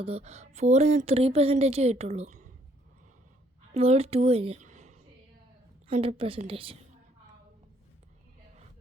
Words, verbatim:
അത് ഫോറിന് three percentage ആയിട്ടുള്ളൂ. World to കഴിഞ്ഞ് ഹൺഡ്രഡ് പെർസെൻറ്റേജ്.